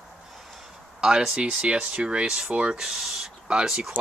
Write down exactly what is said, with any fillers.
Odyssey, C S two Race Forks, Odyssey